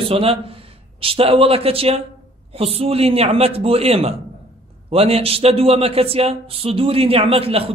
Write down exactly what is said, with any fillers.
سونا شتا أولا كتيا حصول نعمت بو إيما وأنا شتا دوا ما كتيا صدور نعمت لخد